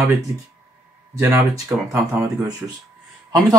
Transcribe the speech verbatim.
Cenabetlik. Cenabet çıkamam. Tamam tamam hadi görüşürüz. Hamit